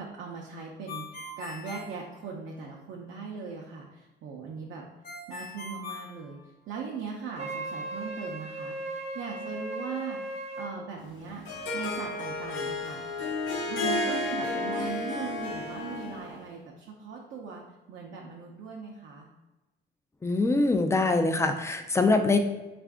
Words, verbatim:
แบบเอามาใช้เป็นการแยกแยะคนในแต่ละคนได้เลยอะค่ะโอ้อันนี้แบบน่าทึ่งมากๆเลยแล้วอย่างเงี้ยค่ะสงสัยเพิ่มเติมนะคะอยากจะรู้ว่าเอ่อแบบเนี้ยในสัตว์ต่างๆค่ะมันก็มีแบบลายนิดนึงหรือว่ามีลายอะไรแบบเฉพาะตัวเหมือนแบบมนุษย์ด้วยไหมคะอืมได้เลยค่ะสำหรับใน